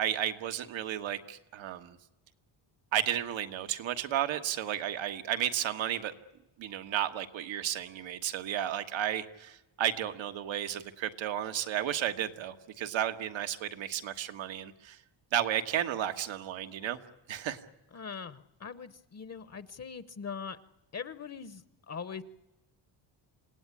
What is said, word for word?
I I wasn't really, like, um I didn't really know too much about it, so, like, I I I made some money, but, you know, not like what you're saying you made, so, yeah, like, I I don't know the ways of the crypto, honestly. I wish I did, though, because that would be a nice way to make some extra money, and that way I can relax and unwind, you know? Uh, I would s you know, I'd say it's not everybody's always